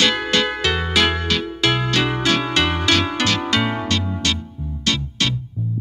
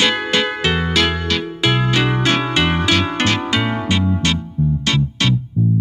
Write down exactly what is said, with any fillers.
(no speech)